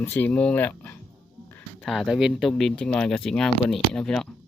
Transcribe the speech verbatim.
สี่โมงแล้วถ้าตะเวนตกดินจังหน่อยก็สิงามกว่านี้นะพี่น้อง